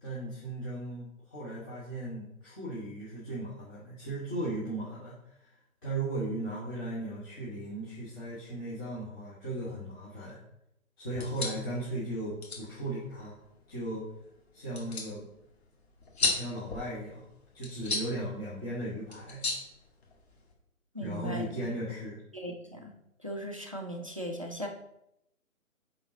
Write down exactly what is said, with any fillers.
但清蒸后来发现处理鱼是最麻烦的，其实做鱼不麻烦，但如果鱼拿回来你要去鳞、去鳃、去内脏的话，这个很麻烦，所以后来干脆就不处理它，就像那个像老外一样，就只留两两边的鱼排，然后就明白，煎着吃。切一下，就是上面切一下，下